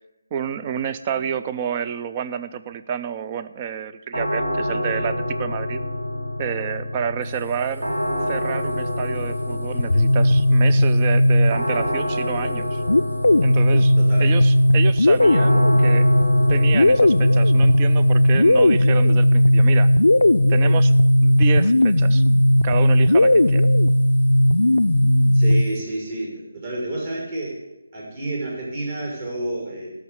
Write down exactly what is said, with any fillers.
Un, un estadio como el Wanda Metropolitano o bueno, el Riader, que es el del Atlético de Madrid, eh, para reservar, cerrar un estadio de fútbol necesitas meses de, de antelación, si no años. Entonces, ellos, ellos sabían que tenían esas fechas. No entiendo por qué no dijeron desde el principio, mira, tenemos diez fechas, cada uno elija la que quiera. Sí, sí, sí, totalmente. Vos sabés que aquí en Argentina yo... Eh,